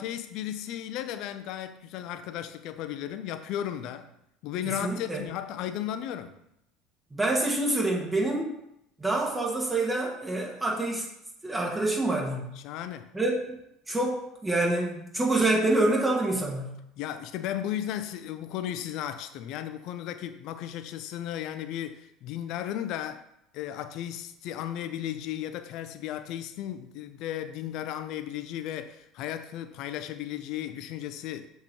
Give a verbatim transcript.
ateist birisiyle de ben gayet güzel arkadaşlık yapabilirim. Yapıyorum da. Bu beni Kesinlikle. rahatsız etmiyor. Hatta aydınlanıyorum. Ben size şunu söyleyeyim. Benim daha fazla sayıda e, ateist arkadaşım vardı. Şahane. Ve çok yani çok özelliklerini örnek aldığım insanlar. Ya işte ben bu yüzden bu konuyu size açtım. Yani bu konudaki bakış açısını, yani bir dindarın da e, ateisti anlayabileceği ya da tersi bir ateistin de dindarı anlayabileceği ve hayatı paylaşabileceği düşüncesi